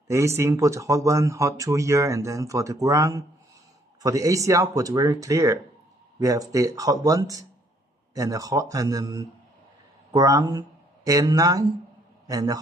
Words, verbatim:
The A C input hot one, hot two here, and then for the ground, for the A C output, very clear. We have the hot one and the hot and the ground N nine and the